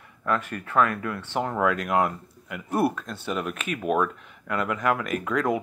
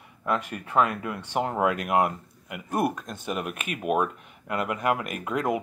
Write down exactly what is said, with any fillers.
actually trying doing songwriting on an ook instead of a keyboard, and I've been having a great old